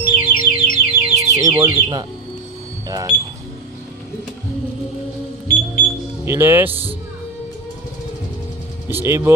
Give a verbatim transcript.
Stable, gitna. Yan. Giles. Disable.